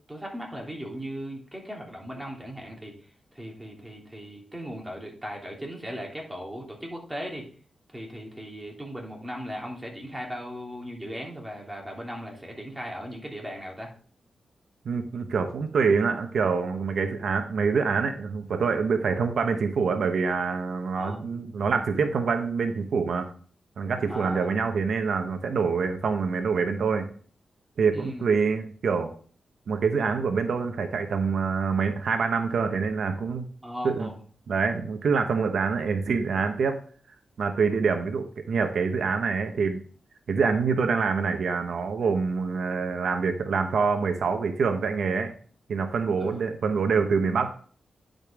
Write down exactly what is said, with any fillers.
Tôi thắc mắc là ví dụ như cái cái hoạt động bên ông chẳng hạn thì thì thì thì thì cái nguồn tài tài trợ chính sẽ là các tổ tổ chức quốc tế đi, thì thì thì trung bình một năm là ông sẽ triển khai bao nhiêu dự án, và và và bên ông là sẽ triển khai ở những cái địa bàn nào ta? Ừ, kiểu cũng tùy anh ạ, kiểu mấy cái dự án mấy dự án ấy của tôi bị phải thông qua bên chính phủ ấy, bởi vì à, nó Ờ. nó làm trực tiếp thông qua bên chính phủ mà. Còn các chính phủ làm việc với À. nhau thì nên là nó sẽ đổ về xong rồi mới đổ về bên tôi. Thì Ừ. cũng tùy, kiểu một cái dự án của bên tôi phải chạy tầm à, mấy hai ba năm cơ, thế nên là cũng tự Ồ. đấy, cứ làm xong một dự án lại xin dự án tiếp, mà tùy địa điểm. Ví dụ như ở cái dự án này ấy, thì cái dự án như tôi đang làm cái này thì à, nó gồm ờ, làm việc làm cho mười sáu cái trường dạy nghề ấy, thì nó phân bố Ờ. phân bố đều từ miền Bắc.